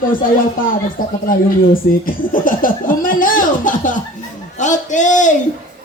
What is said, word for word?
So, sayang pa. Nag-stop na pala yung music. Bumalaw! Okay!